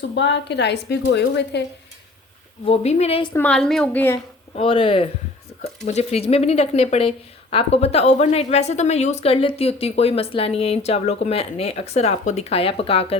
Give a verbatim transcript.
सुबह के राइस भिगोए हुए थे, वो भी मेरे इस्तेमाल में हो गए हैं और मुझे फ्रिज में भी नहीं रखने पड़े। आपको पता ओवरनाइट वैसे तो मैं यूज़ कर लेती होती हूँ, कोई मसला नहीं है। इन चावलों को मैंने अक्सर आपको दिखाया पका कर